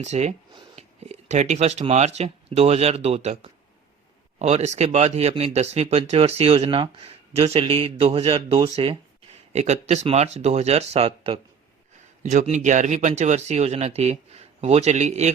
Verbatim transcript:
से thirty first March दो हज़ार दो तक, और इसके बाद ही अपनी दसवीं पंचवर्षीय योजना जो चली दो हज़ार दो से इकतीस मार्च दो हज़ार सात तक। जो अपनी ग्यारहवीं पंचवर्षीय योजना थी वो चली एक